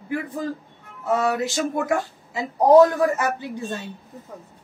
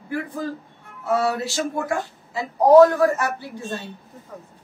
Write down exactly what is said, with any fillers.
Beautiful uh, resham kota and all over applique design.